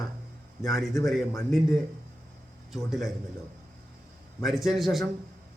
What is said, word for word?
ഞാൻ ഇതുവരെ മണ്ണിൻ്റെ ചുവട്ടിലായിരുന്നല്ലോ. മരിച്ചതിന് ശേഷം